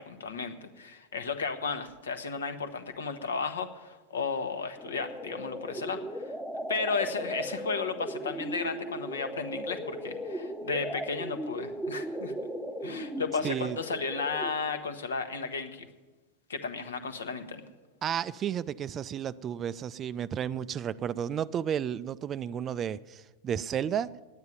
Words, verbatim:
puntualmente. Es lo que hago cuando estoy haciendo nada importante como el trabajo o estudiar, digámoslo por ese lado. Pero ese, ese juego lo pasé también de grande cuando me aprendí inglés, porque de pequeño no pude. Lo pasé Sí. cuando salió en la consola, en la GameCube, que también es una consola Nintendo. Ah, fíjate que esa sí la tuve, esa sí me trae muchos recuerdos. No tuve el, no tuve ninguno de, de Zelda,